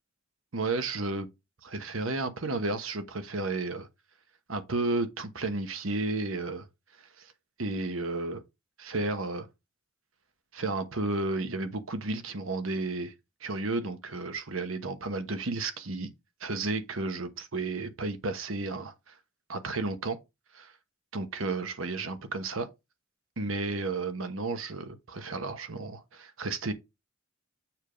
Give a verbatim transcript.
Ouais, je préférais un peu l'inverse. Je préférais euh, un peu tout planifier euh, et euh, faire euh, faire un peu. Il y avait beaucoup de villes qui me rendaient curieux, donc euh, je voulais aller dans pas mal de villes, ce qui faisait que je pouvais pas y passer un, un très longtemps. Donc euh, je voyageais un peu comme ça. Mais euh, maintenant, je préfère largement rester